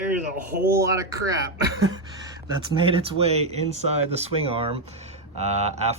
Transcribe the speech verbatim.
There's a whole lot of crap that's made its way inside the swing arm uh, after